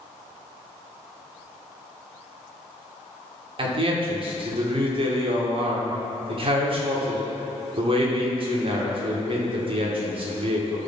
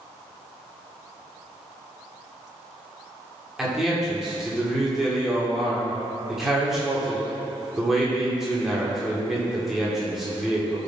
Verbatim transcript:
At the entrance to the Rue de Lyon-Marne, the carriage halted, the way being too narrow to admit at the entrance a vehicle.